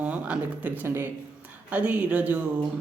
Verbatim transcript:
అందరికి తెలుసండి. అది ఈరోజు